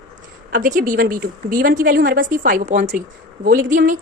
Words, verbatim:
अब देखिए B one B to, B one की वैल्यू हमारे पास थी फाइव अपॉन थ्री, वो लिख दी हमने।